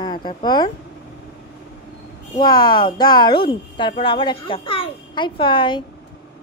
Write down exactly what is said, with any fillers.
হ্যাঁ তারপর ওয়াও দারুন। তারপর আবার একটা হাই ফাই।